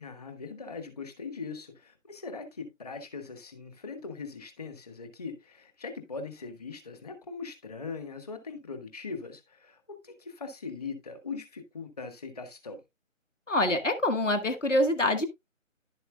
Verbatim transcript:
Ah, verdade, gostei disso. Mas será que práticas assim enfrentam resistências aqui, já que podem ser vistas, né, como estranhas ou até improdutivas? O que que facilita ou dificulta a aceitação? Olha, é comum haver curiosidade